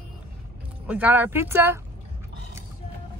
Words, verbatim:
We got our pizza.